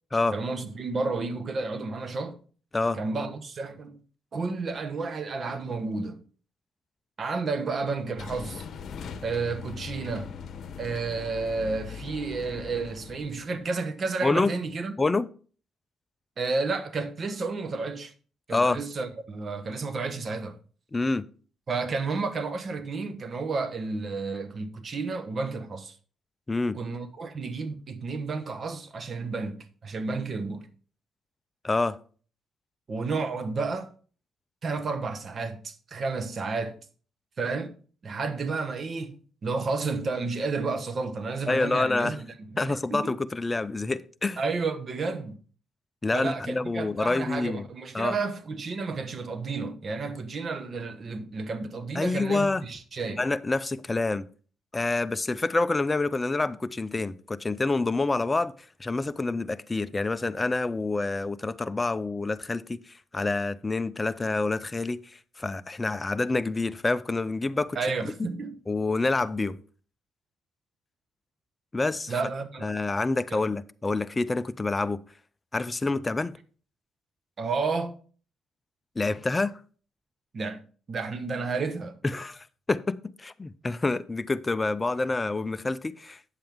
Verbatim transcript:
كانوا اه. هم مسافرين بره ويجوا كده يقعدوا معانا شهر. اه. كان بقى بص يا احمد، كل انواع الالعاب موجوده. عندك بقى بنك الحظ، آه كوتشينه، آه في آه آه، اسمها ايه مش فاكر، كذا كذا لعبه اونو. تاني كده. اونو. آه لا كانت لسه امي ما طلعتش، كانت اه. لسه آه كان لسه ما طلعتش ساعتها. امم. فكان هم كانوا اشهر اتنين، كان هو ال- الكوتشينه وبنك الحظ. امم. كنا نروح نجيب اتنين بنك حظ عشان البنك، عشان بنك البور. اه. ونقعد بقى ثلاث اربع ساعات خمس ساعات، فاهم؟ لحد بقى ما ايه، لو خلاص انت مش قادر بقى، سطلت انا لازم ايوه، انام لا يعني لازم انا انام. انا صدعت من كتر اللعب، زهقت. ايوه بجد. لا انا فلا انا كانت دي كانت احلى حاجه بقى. وقرايبي. المشكله اه. بقى في كوتشينا ما كانتش بتقضينا، يعني انا الكوتشينا اللي اللي كانت بتقضينا كان ايوه، لعبه الشاي. انا نفس الكلام. آه بس الفكره بقى كنا بنعمل ايه، كنا بنلعب بكوتشنتين كوتشنتين ونضمهم على بعض، عشان مثلا كنا بنبقى كتير، يعني مثلا انا و... وثلاثة أربعة وولاد خالتي، على اتنين تلاتة ولاد خالي، فاحنا عددنا كبير، فاهم؟ كنا بنجيب بقى ايوه. كوتشنتين ونلعب بيهم. بس ف... لا لا آه عندك، اقول لا. لك اقول لك في إيه تاني كنت بلعبه. عارف السلم والتعبان؟ اه. لعبتها. لا ده إحنا- ده انا هارتها. دي كنت ب- بقعد انا وابن خالتي،